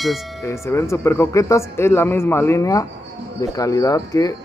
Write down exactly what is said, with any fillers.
Entonces eh, se ven súper coquetas. Es la misma línea de calidad que